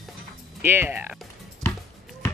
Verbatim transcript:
Yeah.